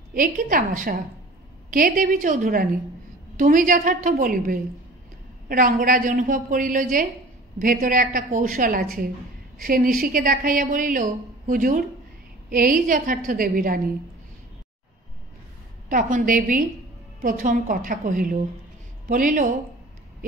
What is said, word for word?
এ কি তামাশা? কে দেবী চৌধুরানী? তুমি যথার্থ বলিবে। রঙ্গরাজ অনুভব করিল যে ভেতরে একটা কৌশল আছে। সে নিশিকে দেখাইয়া বলিল, হুজুর, এই যথার্থ দেবী রানী। তখন দেবী প্রথম কথা কহিল, বলিল,